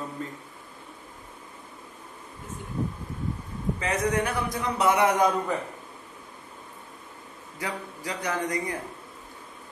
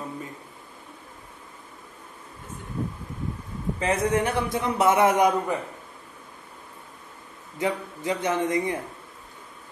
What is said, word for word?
Mummy पैसे देना कम से कम बारह हजार रुपए, जब जब जाने देंगे।